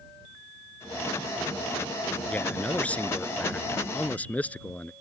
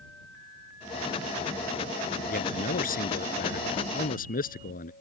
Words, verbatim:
Yeah, another singular fact, almost mystical in